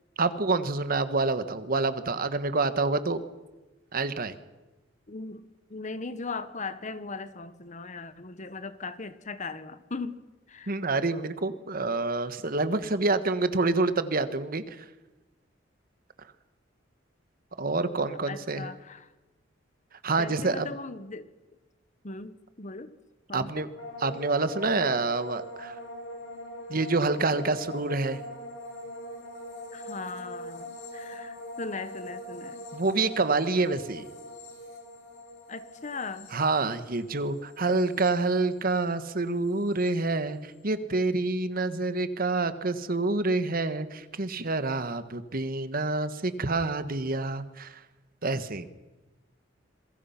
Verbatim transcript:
आपको कौन सा सुनना है, आप वाला बताओ, वाला बताओ, अगर मेरे को आता होगा तो आई ट्राई। हम्म, नहीं नहीं, जो आपको आता है वो वाला सॉन्ग सुनाओ यार, मुझे मतलब काफी अच्छा गा रहे हो आप। अरे मेरे को अ, स- लगभग सभी आते होंगे, थोड़ी थोड़ी तब भी आते होंगे। और कौन कौन से अच्छा, हैं? हाँ जैसे जैसे मतलब अब हम दि- हम्म, बोलो। हाँ। आपने आपने वाला सुना है, अ, ये जो हल्का हल्का सुरूर है। हाँ, सुना है सुना है सुना है। वो भी एक कवाली है वैसे। अच्छा। हाँ, ये जो हल्का हल्का सुरूर है, ये तेरी नजर का कसूर है, कि शराब पीना सिखा दिया, तो ऐसे।